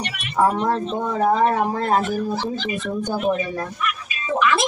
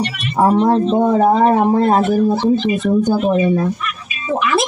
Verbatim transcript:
আমার বর আর আমায় আগের মতন প্রশংসা করে না। আমি